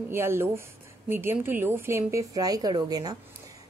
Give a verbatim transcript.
या लो medium to low flame पे fry करोगे ना